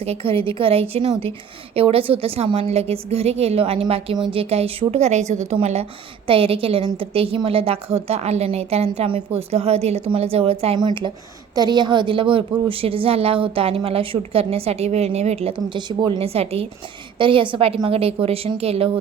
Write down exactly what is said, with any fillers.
काही खरेदी करायची नव्हती, एवढंच होतं सामान. लगेच घरी गेलो आणि बाकी मग जे काही शूट करायचं होतं तुम्हाला तयारी केल्यानंतर तेही मला दाखवता आलं नाही. त्यानंतर आम्ही पोचलो हळदीला. तुम्हाला जवळच आहे म्हटलं तरी या हळदीला भरपूर उशीर झाला होता आणि मला शूट करण्यासाठी वेळ नाही भेटला तुमच्याशी बोलण्यासाठी. तर हे असं पाठीमागं डेकोरेशन केलं होतं.